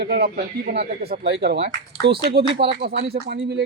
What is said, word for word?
अगर आप टंकी बना करके सप्लाई करवाएं तो उससे गोदरी पारा को आसानी से पानी मिलेगा।